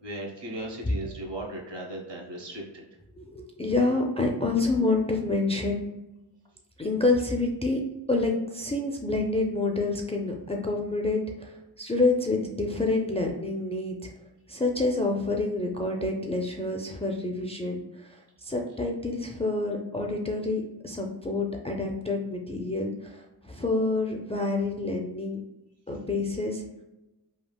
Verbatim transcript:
where curiosity is rewarded rather than restricted. Yeah, I also want to mention inclusivity, or like since blended models can accommodate students with different learning needs, such as offering recorded lectures for revision, subtitles for auditory support, adapted material for varied learning uh, paces.